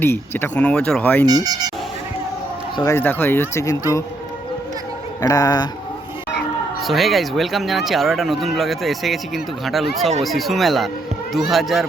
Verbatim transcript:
যেটা কোনো বছর হয়নি। সো গাইজ দেখো এই হচ্ছে কিন্তু এটা। সো হে গাইজ ওয়েলকাম জানাচ্ছি আরও একটা নতুন ব্লগে। তো এসে গেছি কিন্তু ঘাটাল উৎসব ও শিশু মেলা দু হাজার